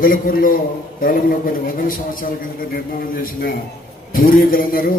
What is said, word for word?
వెలకూరులో కాలంలో కొన్ని వందల సంవత్సరాల కింద నిర్మాణం చేసిన పూర్వీకులందరూ